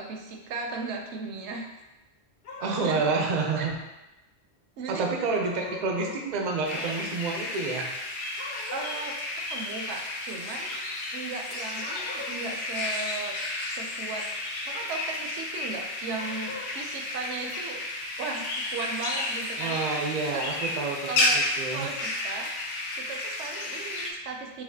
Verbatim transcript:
fisika atau enggak kimia. Oh malah. Oh, tapi kalau di teknik logistik memang nggak ketemu semua itu ya? Uh, ketemu Kak, cuman enggak yang enggak se sekuat. Kakak tahu teknik sipil nggak? Yang fisikanya itu wah kuat banget gitu kan? Ah iya, aku tahu teknik sipil. Kalau kita, kita tuh paling ini statistik